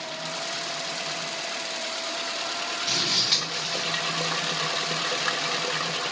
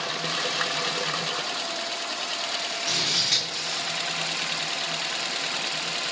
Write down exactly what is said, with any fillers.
(no speech)